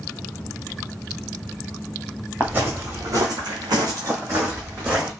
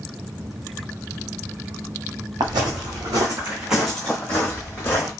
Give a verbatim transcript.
(no speech)